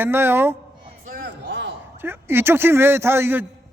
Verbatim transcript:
했나요? 이쪽 팀 왜 다 이거